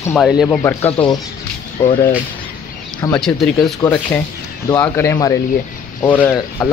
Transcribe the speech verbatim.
हमारे लिए वो बरकत हो और हम अच्छे तरीके से उसको रखें। दुआ करें हमारे लिए और अल्लाह